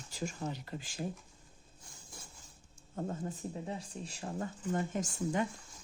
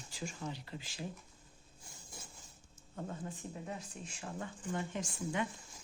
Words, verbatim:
Tür harika bir şey. Allah nasip ederse inşallah bunların hepsinden